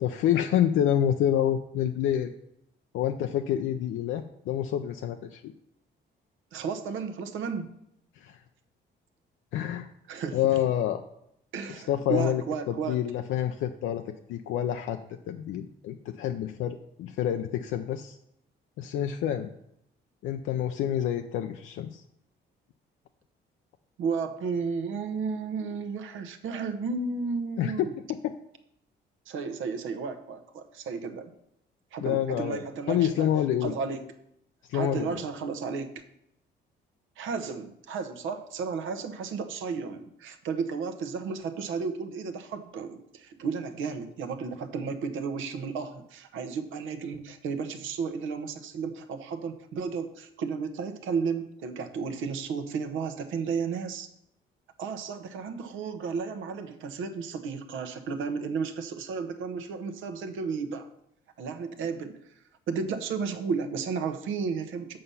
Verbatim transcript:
طب فين كنت لما طلعوا من البلاد؟ هو انت فاكر ايه دي اله؟ ده مصاب من سنة عشرين. خلصنا منه خلصنا منه. اه مصطفى يا واك ملك واك التطبيل، واك. لا فاهم خطة ولا تكتيك ولا حتى تبديل. انت تحب الفرق الفرق اللي تكسب بس، بس مش فاهم. انت موسمي زي التلج في الشمس. و وحش وحش. سيء سيء سيء واك واك واك سيء جدا. حتى لا حتى لا، حتى خلي الماتش اسلام هو اللي خلص يقول. عليك. اسلام هو حتى اللي الماتش يقول. هنخلص عليك. حازم حازم صح؟ تسأل على حازم. حازم ده قصير. طيب لو واقف في الزحمه بس هتدوس عليه وتقول ايه ده ده حجر. تقول انا جامد يا راجل. ده حتى المايك بيدري وشه من القهر. عايز يبقى نجم. ما يبانش في الصوره الا لو مسك سلم او حضن بيقدر. كل ما بيطلع يتكلم ترجع تقول فين الصوت فين الراس ده فين ده يا ناس. اه صح ده كان عنده خوجه. لا يا معلم دي فاسلات مش صديقه. شكله فاهم ان مش بس قصير ده كمان مشروع متصاب زي الجريبه. لا هنتقابل. بدت لا صوره مشغوله بس احنا عارفين يا فاهم